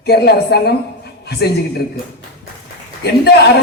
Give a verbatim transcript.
கேரள அரசாங்கம் செஞ்சுக்கிட்டு இருக்கு. எந்த